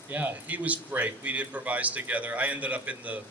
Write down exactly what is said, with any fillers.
Yeah, he was great. We improvised together. I ended up in the